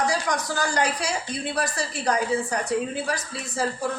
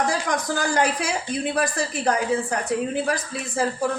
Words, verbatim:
তাদের পার্সোনাল লাইফে ইউনিভার্সের কি গাইডেন্স আছে, ইউনিভার্স প্লিজ হেল্প করুন